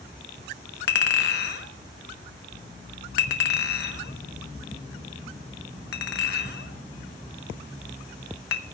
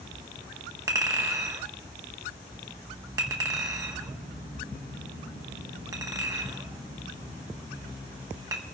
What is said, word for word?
(no speech)